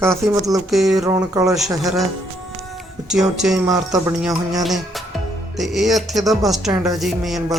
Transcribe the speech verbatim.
काफ़ी मतलब कि रौनक वाला शहर है, ਉੱਚੀਆਂ ਉੱਚੀਆਂ इमारतां ਬਣੀਆਂ ਹੋਈਆਂ ਨੇ। ਤੇ ਇਹ ਇੱਥੇ ਦਾ ਬੱਸ ਸਟੈਂਡ ਹੈ ਜੀ, ਮੇਨ ਬੱਸ